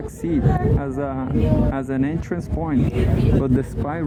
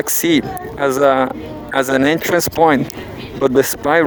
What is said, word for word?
succeed as a as an entrance point, but the spy